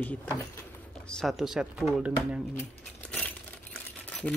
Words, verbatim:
hitam, satu set full dengan yang ini. Ini